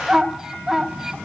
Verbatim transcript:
(no speech)